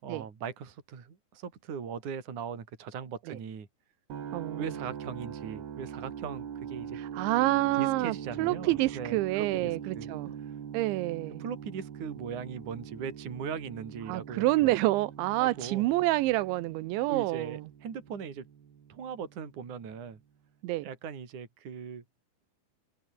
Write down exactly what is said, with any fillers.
어 네. 마이크로소프트 소프트 워드에서 나오는 그 저장 네. 버튼이 왜 어. 사각형인지 왜 사각형 그게 이제 아 플로피 디스켓이잖아요. 네 플로피 디스크에 디스크. 그렇죠. 그 예. 플로피 디스크 모양이 뭔지 왜 집 모양이 아 있는지라고 이렇게 그렇네요. 아 집 하고 모양이라고 또 이제 하는군요. 핸드폰에 이제 통화 버튼 보면은 네. 약간 이제 그